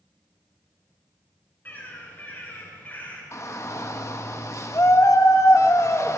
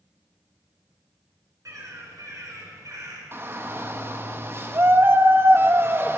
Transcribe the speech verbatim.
(no speech)